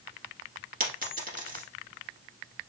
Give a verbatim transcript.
(no speech)